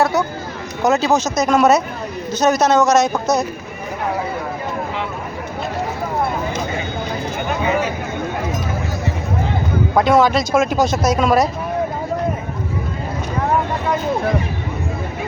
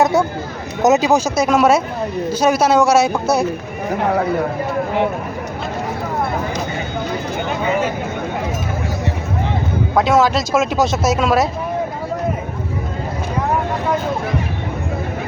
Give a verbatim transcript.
तो क्वालिटी पाहू शकता, एक नंबर आहे. दुसरा विताना वगैरे आहे फक्त एक. पाठीमाग वाटेलची क्वालिटी पाहू शकता, एक नंबर आहे.